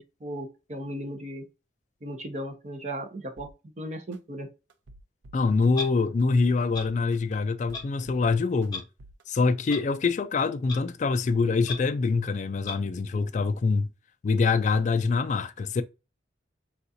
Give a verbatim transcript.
tipo, ter um mínimo de, de multidão, assim, eu já, já posto tudo na minha cintura. Não, no, no Rio agora, na Lady Gaga, eu tava com meu celular de roubo. Só que eu fiquei chocado com tanto que tava seguro. A gente até brinca, né, meus amigos? A gente falou que tava com o I D H da Dinamarca.